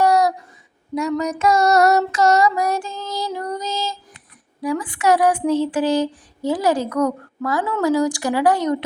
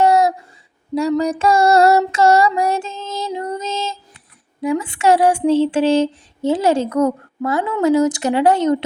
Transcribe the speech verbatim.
ನಮತಾಂ ಕಾಮಧೇನುವೆ. ನಮಸ್ಕಾರ ಸ್ನೇಹಿತರೆ, ಎಲ್ಲರಿಗೂ ಮಾನು ಮನೋಜ್ ಕನ್ನಡ ಯೂಟ್ಯೂಬ್